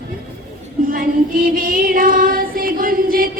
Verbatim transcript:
मन की वीणा से गुंजते